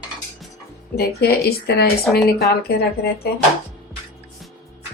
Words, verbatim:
देखिए इस तरह इसमें निकाल के रख देते हैं।